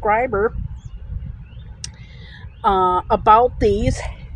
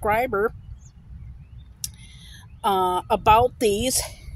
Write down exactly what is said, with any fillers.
subscriber uh, about these